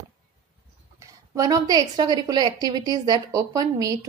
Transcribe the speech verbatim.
One of the extracurricular activities that opened me